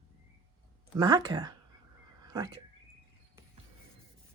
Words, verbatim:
Maca. Like